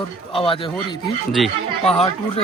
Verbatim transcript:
आवाजें हो रही थी जी। पहाड़ टूट